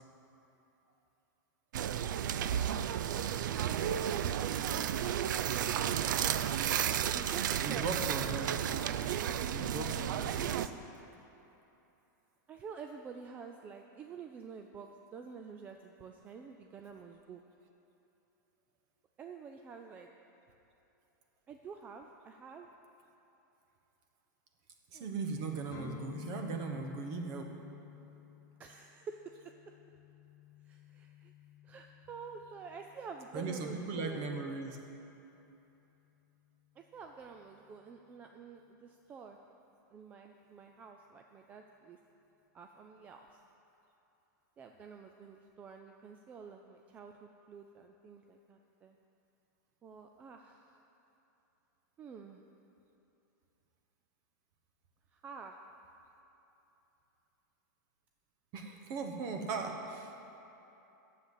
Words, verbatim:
I feel everybody has like even if it's not a box, it doesn't necessarily have to be box. Can even be Ghana must go. Everybody has like I do have. I have. See, even if it's not Ghana must go, if you have Ghana must go, you need help. Oh god, I still have I know Ghana some must people like go. memories. I still have Ghana must go in, in, the- in the store in my my house, like my dad's place, our family house. Yeah, Ghana must go in the store, and you can see all of my childhood clothes and things like that there. Well, ah, hmm, ha.